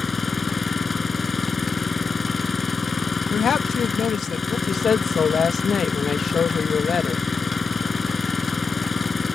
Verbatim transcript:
Perhaps you have noticed that Cookie said so last night when I showed her your letter.